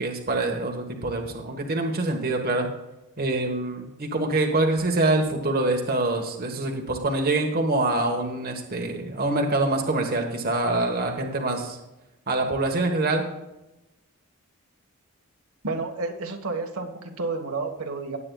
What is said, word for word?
que es para otro tipo de uso, aunque tiene mucho sentido, claro. Eh, y como que cuál crees que sea el futuro de estos, de estos equipos cuando lleguen como a un, este, a un mercado más comercial, quizá a la gente más, a la población en general. Bueno, e- eso todavía está un poquito demorado, pero digamos